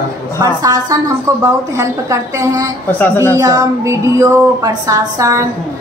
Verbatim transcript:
प्रशासन हमको बहुत हेल्प करते हैं, डीएम, वीडियो, प्रशासन